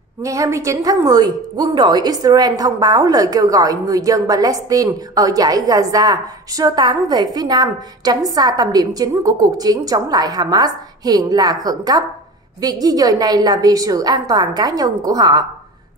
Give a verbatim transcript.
Ngày hai mươi chín tháng mười, quân đội Israel thông báo lời kêu gọi người dân Palestine ở dải Gaza sơ tán về phía nam, tránh xa tâm điểm chính của cuộc chiến chống lại Hamas, hiện là khẩn cấp. Việc di dời này là vì sự an toàn cá nhân của họ.